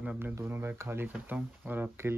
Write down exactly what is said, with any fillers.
मैं अपने दोनों बैग खाली करता हूँ और आपके